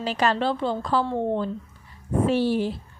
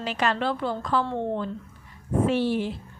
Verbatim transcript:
ในการรวบรวมข้อมูล สี่